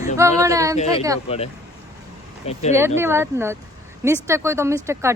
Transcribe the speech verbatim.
મને એમ થાય કે ભેદની વાત ન મિસ્ટેક હોય તો મિસ્ટેક કાઢ